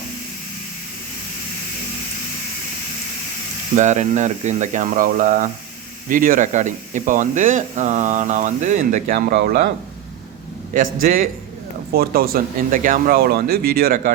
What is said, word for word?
வேறு என்ன இருக்குது இந்த கேமராவில்? Video recording. இப்போ வந்து நான் வந்து இந்த கேமராவில் எஸ்ஜே ஃபோர் தௌசண்ட் இந்த கேமராவில் வந்து வீடியோ ரெக்கார்டிங்